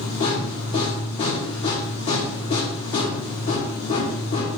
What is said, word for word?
(no speech)